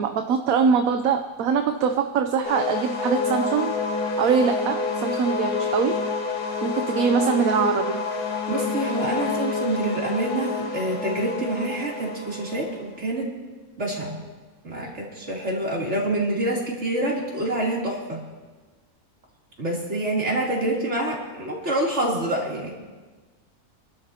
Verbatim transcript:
ما بتوتر أوي من الموضوع ده، بس انا كنت بفكر بصراحه اجيب حاجه سامسونج. قالوا لي لا، سامسونج يعني مش قوي، ممكن تجيبي مثلا من العربي. بصي هو انا سامسونج للامانه آه، تجربتي معاها كانت في شاشات وكانت بشعه، ما كانتش حلوه قوي رغم ان في ناس كتيره بتقول عليها تحفه. بس يعني انا تجربتي معاها ممكن اقول حظ بقى يعني.